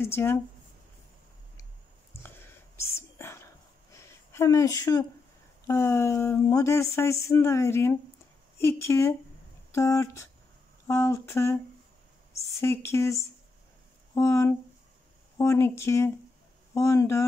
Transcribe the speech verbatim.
Bismillah. Hemen şu e, model sayısını da vereyim. iki, dört, altı, sekiz, on, on iki, on dört.